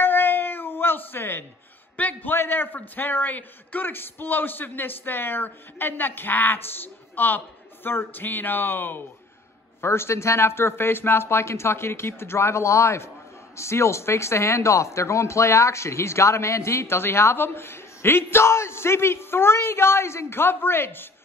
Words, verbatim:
Terry Wilson. Big play there from Terry. Good explosiveness there. And the Cats up thirteen oh. First and ten after a face mask by Kentucky to keep the drive alive. Seals fakes the handoff. They're going play action. He's got a man deep. Does he have him? He does! He beat three guys in coverage.